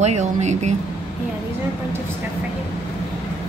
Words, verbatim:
Oil, maybe. Yeah, these are a bunch of stuff right here.